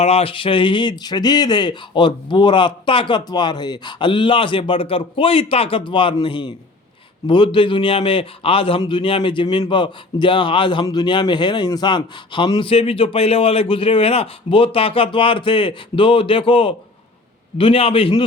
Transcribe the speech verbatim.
बड़ा शहीद शदीद है और बुरा ताकतवर है। अल्लाह से बढ़कर कोई ताकतवर नहीं। बुद्ध दुनिया में आज हम दुनिया में ज़मीन पर आज हम दुनिया में है ना, इंसान हमसे भी जो पहले वाले गुजरे हुए हैं ना वो ताकतवर थे। दो देखो दुनिया में हिंदू